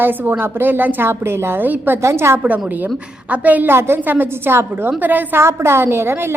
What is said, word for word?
வயசு போன அப்புறம் எல்லாம் சாப்பிட இல்லாது இப்போ தான் சாப்பிட முடியும். அப்போ எல்லாத்தையும் சமைச்சு சாப்பிடுவோம். பிறகு சாப்பிடாத நேரம்